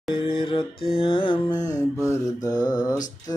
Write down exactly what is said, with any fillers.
तेरी रतियां में बर्दाश्त